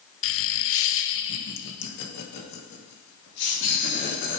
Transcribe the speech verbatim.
(no speech)